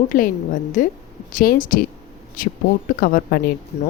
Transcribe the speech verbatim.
Outline வந்து chain stitch போட்டு cover பண்ணிடணும்.